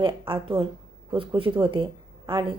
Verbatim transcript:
आतून खुसखुशीत होते आणि